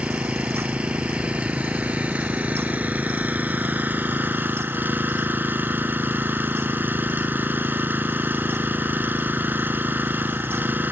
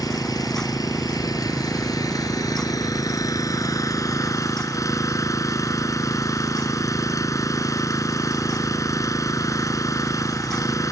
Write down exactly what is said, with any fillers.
(no speech)